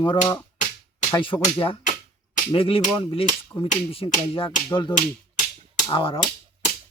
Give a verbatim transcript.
ngoro hai sokoja Meglibon village committee bising kaijak dol doli awaro